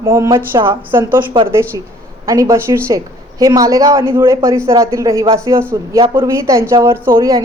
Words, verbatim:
मोहम्मद शाह, संतोष परदेशी आणि बशीर शेख हे मालेगाव आणि धुळे परिसरातील रहिवासी असून यापूर्वीही त्यांच्यावर चोरी आणि